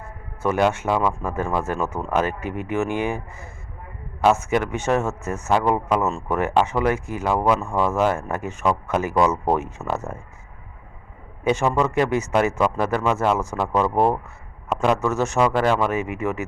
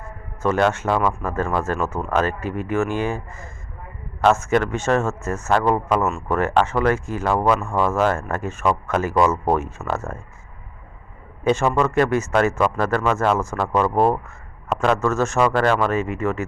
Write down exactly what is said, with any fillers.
চলে আসলাম আপনাদের মাঝে নতুন আরেকটি ভিডিও নিয়ে। আজকের বিষয় হচ্ছে ছাগল পালন করে আসলে কি লাভবান হওয়া যায় নাকি সব খালি গল্পই শোনা যায়। এ সম্পর্কে বিস্তারিত আপনাদের মাঝে আলোচনা করব। আপনারা ধৈর্য সহকারে আমার এই ভিডিওটি